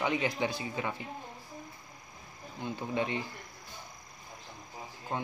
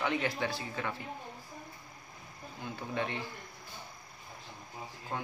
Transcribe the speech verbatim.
sekali guys dari segi grafik. Untuk dari